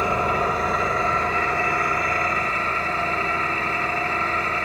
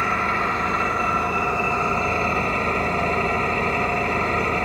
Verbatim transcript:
(no speech)